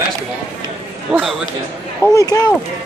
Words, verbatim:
Basketball. What's that with you? Holy cow!